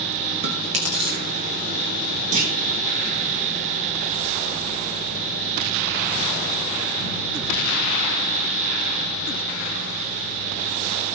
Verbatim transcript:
(no speech)